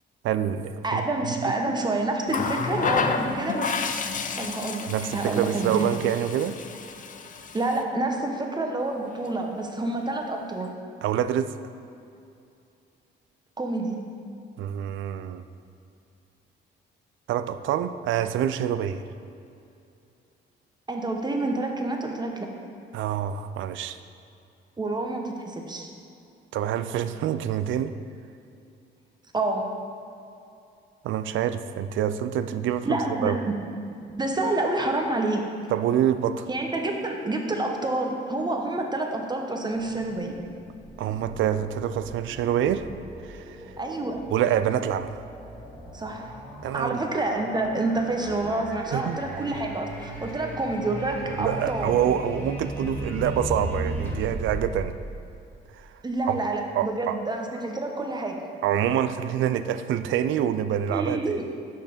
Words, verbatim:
هل اقدم ش... اقدم شويه، نفس الفكره اللي هو بنك كده بس. طب هقول لك نفس الفكرة هقول لك بس لو بنك اديك. يعني وكده؟ لا لا، نفس الفكره اللي هو البطوله، بس هم ثلاث ابطال. أولاد رزق. كوميدي. مم. ثلاث أبطال، آه سمير وشهير وبهير. انت قلت لي من ثلاث كلمات، قلت لك لا. اه معلش. ولو ما بتتحسبش. طب هل فيلم من كلمتين؟ اه. أنا مش عارف، أنت أصل أنت أنت بتجيب أفلام صعبة لا، أوي. ده سهل قوي، حرام عليك. طب قولي لي البطل. يعني انت جبت جبت الابطال، هو هم الثلاث ابطال بتوع سمير وشهير وبهير. هما التلاتة التلاتة بتوع سمير وشهير وبهير. ايوه. ولا بنات العم. صح. أنا على فكره انت انت فاشل والله العظيم، عشان أنا قلت لك كل حاجه اصلا، قلت لك كوميدي، قلت لك لا، هو ابطال. هو هو ممكن تكون اللعبة صعبة يعني، دي دي حاجة تانية. لا ع- لا لا، ع- بجد ع- انا سمعت قلت لك كل حاجه. عموما خلينا نتقابل تاني ونبقى نلعبها تاني.